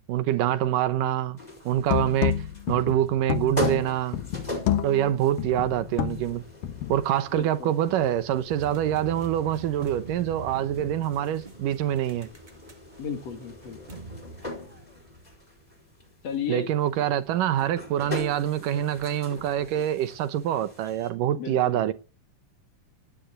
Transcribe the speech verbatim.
उनकी डांट मारना, उनका हमें नोटबुक में गुड देना, तो यार बहुत याद आती है उनकी। और खास करके आपको पता है सबसे ज्यादा यादें उन लोगों से जुड़ी होती हैं जो आज के दिन हमारे बीच में नहीं है। बिल्कुल बिल्कुल। चलिए, लेकिन वो क्या रहता है ना, हर एक पुरानी याद में कहीं ना कहीं उनका एक हिस्सा छुपा होता है यार। बहुत याद आ रही।